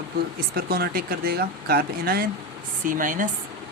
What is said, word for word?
इस पर कौन अटैक कर देगा, कार्ब एनायन सी माइनस